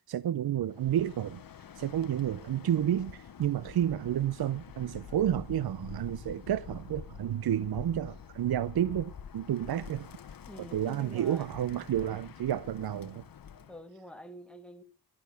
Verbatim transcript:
Sẽ có những người anh biết rồi, sẽ có những người anh chưa biết, nhưng mà khi mà anh lên sân, anh sẽ phối hợp với họ, anh sẽ kết hợp với họ, anh truyền bóng cho họ, anh giao tiếp với họ, anh tương tác với họ. Và Ừm, từ đó anh nhưng hiểu họ mà hơn, mặc dù là chỉ gặp lần đầu thôi. ừ, nhưng mà anh anh anh